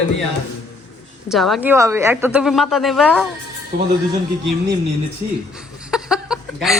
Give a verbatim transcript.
যাওয়া কি হবে? একটা তুমি মাথা নেবা। তোমাদের দুজনকে কি এমনি এমনি এনেছি?